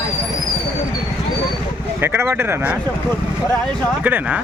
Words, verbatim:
ఎక్కడ పడ్డారన్నా? ఇక్కడేనా?